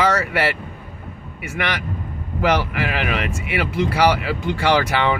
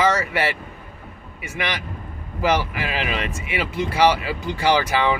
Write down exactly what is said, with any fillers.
car that is not, well, I don't know, it's in a blue collar, a blue collar town.